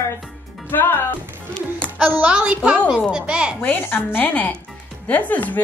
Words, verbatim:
Go. A lollipop Ooh, is the best. Wait a minute. This is really